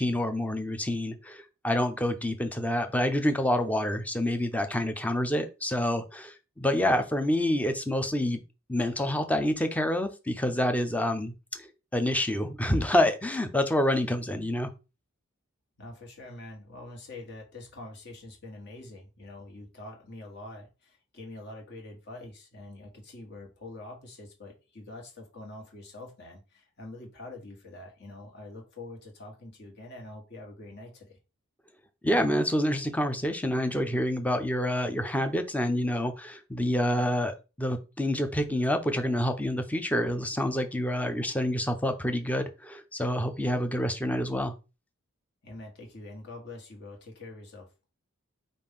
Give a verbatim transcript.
routine or morning routine. I don't go deep into that, but I do drink a lot of water, so maybe that kind of counters it. So, but yeah, for me, it's mostly mental health that I need to take care of because that is um an issue. But that's where running comes in, you know? No, for sure, man. Well, I want to say that this conversation's been amazing. You know, you taught me a lot, gave me a lot of great advice, and I could see we're polar opposites, but you got stuff going on for yourself, man. I'm really proud of you for that. You know, I look forward to talking to you again, and I hope you have a great night today. Yeah, man, this was an interesting conversation. I enjoyed hearing about your uh, your habits and you know the uh, the things you're picking up, which are going to help you in the future. It sounds like you uh, you're setting yourself up pretty good. So I hope you have a good rest of your night as well. Amen. Thank you, and God bless you, bro. Take care of yourself.